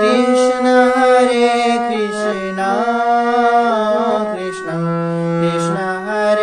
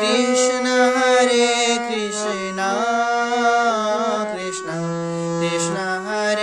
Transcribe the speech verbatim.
Krishna Hare Krishna, Krishna Krishna